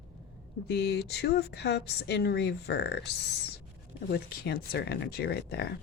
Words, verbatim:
the Two of Cups in reverse with Cancer energy right there.